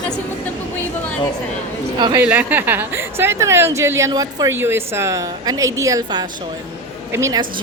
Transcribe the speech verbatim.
Kasi magtampo po yung mga oh. Okay lang. So ito na yung Jillian, what for you is uh, an ideal fashion? I mean as